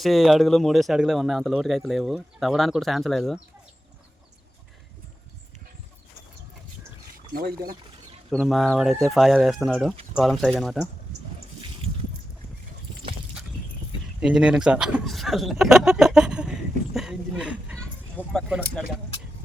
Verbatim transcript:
అడుగులు మూడేసి అడుగులే ఉన్నాయి, అంత లోటుగా అయితే లేవు, తవ్వడానికి కూడా ఛాన్స్ లేదు. చూడు మా వాడైతే పాయ వేస్తున్నాడు, కాలం సైజ్ అనమాట. Engineering sir